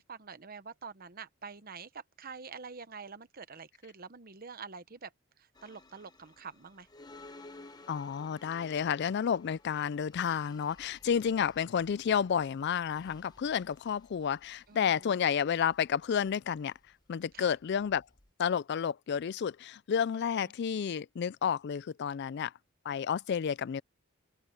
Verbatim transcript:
ฟังหน่อยได้ไหมว่าตอนนั้นน่ะไปไหนกับใครอะไรยังไงแล้วมันเกิดอะไรขึ้นแล้วมันมีเรื่องอะไรที่แบบตลกๆขำๆบ้างไหมอ๋อได้เลยค่ะเรื่องตลกในการเดินทางเนาะจริงๆอะเป็นคนที่เที่ยวบ่อยมากนะทั้งกับเพื่อนกับครอบครัวอืแต่ส่วนใหญ่อะเวลาไปกับเพื่อนด้วยกันเนี่ยมันจะเกิดค่ะเรื่องแบบตลกๆเยอะที่สุดเรื่องแรกที่นึกออกเลยคือตอนนั้นเนี่ยไปออสเตรเลียกับนิว